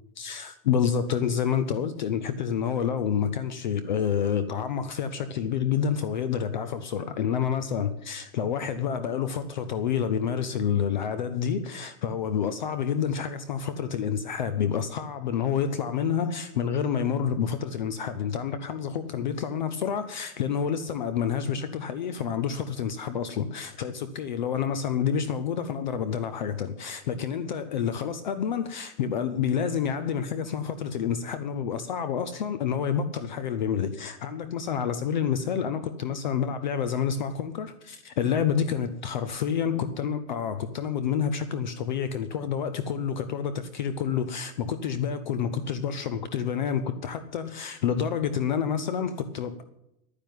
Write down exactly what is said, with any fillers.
بالظبط زي ما انت قلت ان حته ان هو لو ما كانش آه، تعمق فيها بشكل كبير جدا فهو يقدر يتعافى بسرعه، انما مثلا لو واحد بقى بقاله فتره طويله بيمارس ال- العادات دي فهو بيبقى صعب جدا في حاجه اسمها فتره الانسحاب، بيبقى صعب ان هو يطلع منها من غير ما يمر بفتره الانسحاب دي. انت عندك حمزه اخوك كان بيطلع منها بسرعه لان هو لسه ما ادمنهاش بشكل حقيقي فما عندوش فتره انسحاب اصلا، فايتس اوكي لو انا مثلا دي مش موجوده فانا اقدر ابدلها بحاجه تانيه. لكن انت اللي خلاص ادمن بيبقى بي- لازم يعدي من حاجه اسمها فتره الانسحاب، ان هو بيبقى صعب اصلا ان هو يبطل الحاجه اللي بيعملها دي. عندك مثلا على سبيل المثال انا كنت مثلا بلعب لعبه زمان اسمها كونكر، اللعبه دي كانت حرفيا كنت انا اه كنت انا مدمنها بشكل مش طبيعي، كانت واخده وقتي كله، كانت واخده تفكيري كله، ما كنتش باكل، ما كنتش بشرب، ما كنتش بنام، كنت حتى لدرجه ان انا مثلا كنت